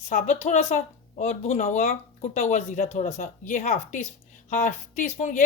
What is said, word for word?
साबुत थोड़ा सा और भुना हुआ कुटा हुआ ज़ीरा थोड़ा सा, ये half T half tea spoon ये